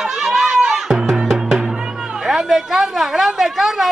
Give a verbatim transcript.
¡Grande, Carla! ¡Grande, Carla!